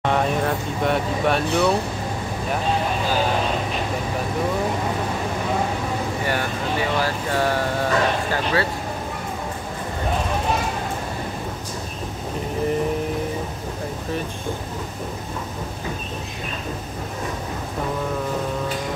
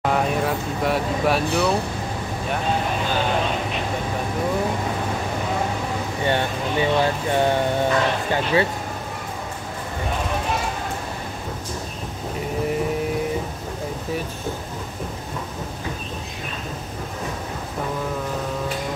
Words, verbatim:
Akhirnya tiba di Bandung, ya, nah, tiba di Bandung, ya, lewat uh, Skybridge. Oke, Skybridge. Sama